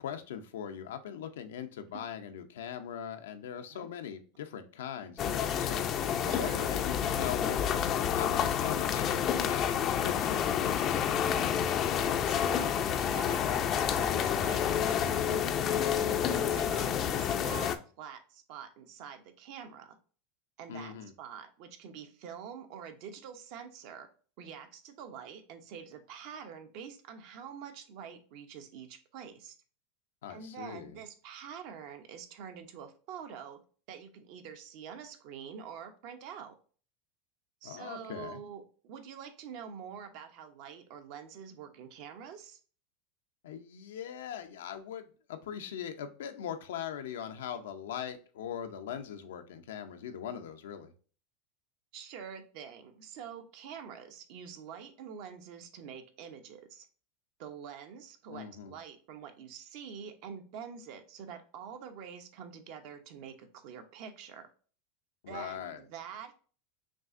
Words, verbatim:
Question for you. I've been looking into buying a new camera, and there are so many different kinds. Flat spot inside the camera, and that hmm spot, which can be film or a digital sensor, reacts to the light and saves a pattern based on how much light reaches each place. I And then see. this pattern is turned into a photo that you can either see on a screen or print out. Okay. So, would you like to know more about how light or lenses work in cameras? Uh, Yeah, yeah, I would appreciate a bit more clarity on how the light or the lenses work in cameras. Either one of those, really. Sure thing. So, cameras use light and lenses to make images. The lens collects hmm light from what you see and bends it so that all the rays come together to make a clear picture. Then Right. that